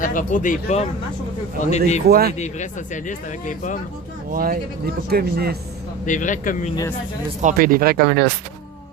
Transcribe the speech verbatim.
À propos des pommes, on, on est des, on est des vrais socialistes avec les pommes. Ouais, des communistes. Des vrais communistes. Je me suis trompé, des vrais communistes.